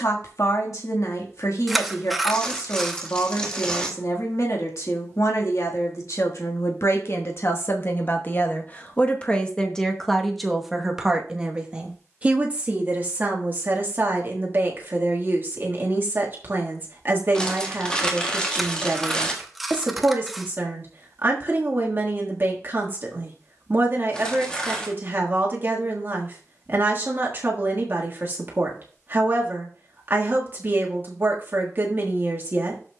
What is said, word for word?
talked far into the night, for he had to hear all the stories of all their feelings, and every minute or two, one or the other of the children would break in to tell something about the other, or to praise their dear Cloudy Jewel for her part in everything. He would see that a sum was set aside in the bank for their use in any such plans as they might have for their Christian endeavor. As support is concerned, I'm putting away money in the bank constantly, more than I ever expected to have altogether in life, and I shall not trouble anybody for support. However, I hope to be able to work for a good many years yet,